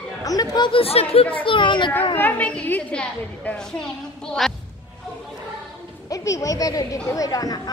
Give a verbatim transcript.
I'm gonna publish a poop floor on the ground. I'm gonna make a YouTube video. It'd be way better to do it on a